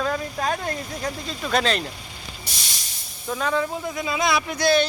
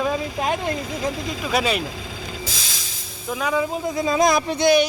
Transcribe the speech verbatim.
আমি টায়ার্ড হয়ে গেছি, এখান থেকে একটুখানি আই না। তো নানার বলতেছে না না আপনি যে